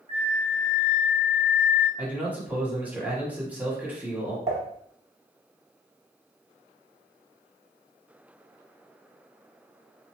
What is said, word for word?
I do not suppose that Mister Adams himself could feel all...